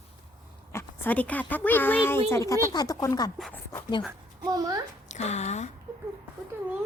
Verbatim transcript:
สวัสดีค่ะทักทายสวัสดีค่ะทักทายทุกคนก่อนเดี๋ยวมาม่าค่ะ